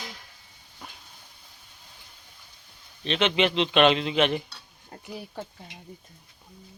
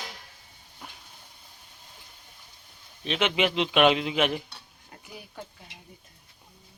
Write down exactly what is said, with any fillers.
एक જ ભેંસ દૂધ કઢાવી દીધું કે આજે આજે એક જ કઢાવી દીધું.